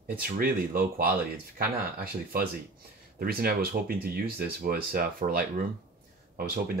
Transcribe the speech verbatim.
it's really low quality. It's kind of actually fuzzy. The reason I was hoping to use this was uh, for Lightroom. I was hoping that